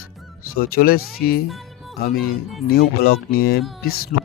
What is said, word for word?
so চলে এসেছি আমি নিউ ব্লগ নিয়ে বিষ্ণু